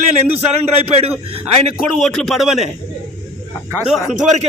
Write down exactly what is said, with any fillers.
ఎందుకు సరెండర్ అయిపోయాడు? ఆయనకు కూడా ఓట్లు పడవనే. అంతవరకు